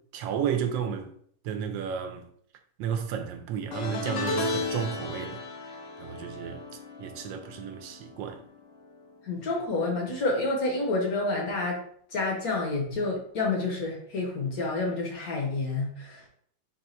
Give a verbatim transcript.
调味就跟我们的那个那个粉很不一样，他们的酱都是很重口味的，然后就是也吃的不是那么习惯。很重口味嘛，就是因为在英国这边，我感觉大家加酱也就要么就是黑胡椒，要么就是海盐，